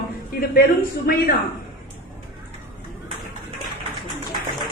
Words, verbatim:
இது பெரும் சுமைதான்.